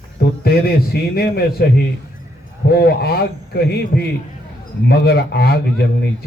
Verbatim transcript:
तो तेरे सीने में सही हो आग कहीं भी, मगर आग जलनी चाहिए।